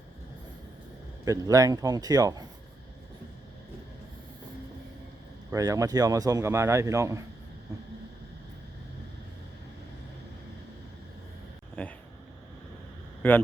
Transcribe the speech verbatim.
เป็นแหล่งท่องเที่ยวใครอยากมาเที่ยวมาชมกับมาได้พี่น้องเฮือน